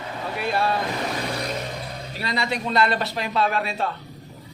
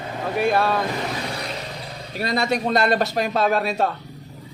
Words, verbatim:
Okay, ah, uh, tingnan natin kung lalabas pa yung power nito.